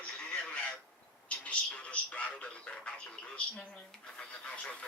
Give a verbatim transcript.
Jadi ini adalah jenis virus baru dari coronavirus, mm-hmm. namanya novel